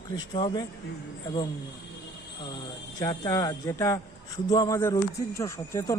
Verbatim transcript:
খ্রিস্ট হবে এবং যাটা যেটা শুধু আমাদের ঐতিহ্য সচেতন